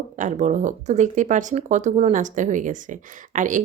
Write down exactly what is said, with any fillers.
আর বড় হোক। তো দেখতেই পাচ্ছেন কতগুলো নাস্তা হয়ে গেছে। আর